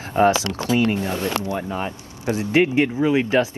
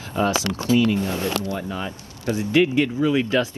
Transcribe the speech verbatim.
uh, some cleaning of it and whatnot, because it did get really dusty.